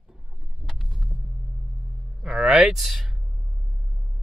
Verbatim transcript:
All right.